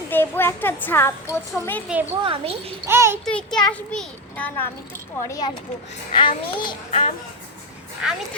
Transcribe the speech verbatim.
দেবো একটা ঝাঁপ। প্রথমে দেবো আমি, এই তুই কি আসবি? না না আমি তো পরে আসবো। আমি আমি